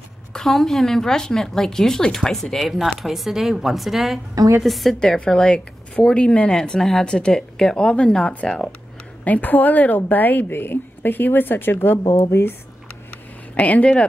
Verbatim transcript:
comb him and brush him like usually twice a day, if not twice a day, once a day. And we had to sit there for like forty minutes and I had to get all the knots out. My poor little baby. But he was such a good baby. I ended up